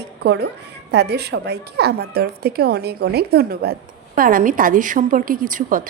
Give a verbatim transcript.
করো, তাদের সবাইকে আমার তরফ থেকে অনেক অনেক ধন্যবাদ। আর আমি তাদের সম্পর্কে কিছু কথা